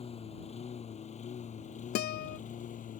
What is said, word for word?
(no speech)